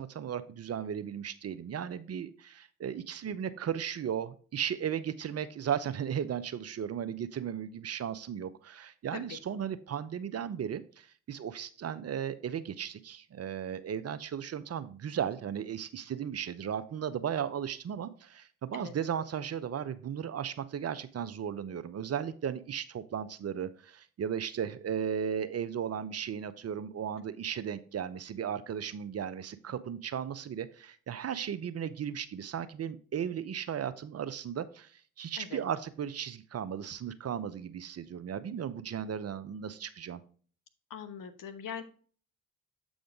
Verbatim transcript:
tam olarak bir düzen verebilmiş değilim. Yani bir, eee, ikisi birbirine karışıyor. İşi eve getirmek zaten, hani, evden çalışıyorum, hani, getirmeme gibi şansım yok. Yani, Tabii. son, hani, pandemiden beri biz ofisten, eee, eve geçtik. Eee, evden çalışıyorum. Tamam, güzel, hani, is istediğim bir şeydi. Rahatlığına da bayağı alıştım ama ya, bazı Evet. dezavantajları da var ve bunları aşmakta gerçekten zorlanıyorum. Özellikle, hani, iş toplantıları ya da, işte, eee, evde olan bir şeyin, atıyorum, o anda işe denk gelmesi, bir arkadaşımın gelmesi, kapının çalması bile, ya, her şey birbirine girmiş gibi. Sanki benim evle iş hayatımın arasında hiçbir Evet. artık böyle çizgi kalmadı, sınır kalmadı gibi hissediyorum ya. Bilmiyorum bu cendereden nasıl çıkacağım? Anladım. Yani